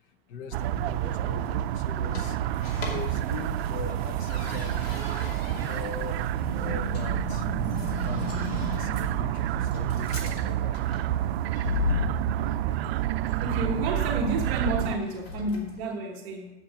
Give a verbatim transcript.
The rest are the rest are the people. So it was it was good, but at the same time, more more that accountability was was not there for me. Okay, we want to say we didn't spend more time with your family. That's what you're saying.